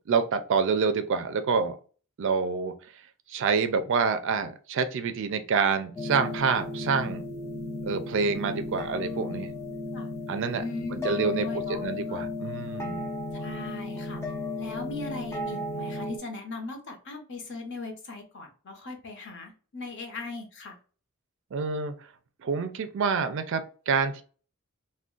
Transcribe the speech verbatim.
เราตัดต่อเร็วๆดีกว่า แล้วก็เราใช้แบบว่า อ่า ChatGPT ในการสร้างภาพ สร้าง เอ่อ เพลงมาดีกว่า อะไรพวกนี้ ค่ะ อันนั้นน่ะอืม มันจะเร็วใน ด้วยเนาพรอเซส ะ นั้นดีกว่า อืม ใช่ค่ะ แล้วมีอะไรอีกไหมคะที่จะแนะนำ นอกจาก อา ไปเซิร์ชในเว็บไซต์ก่อน แล้วค่อยไปหาในเอไอ? ค่ะ เออ ผมคิดว่านะครับ การ ท